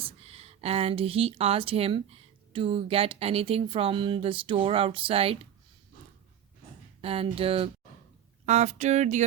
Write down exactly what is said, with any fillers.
and he asked him to get anything from the store outside. And uh, after the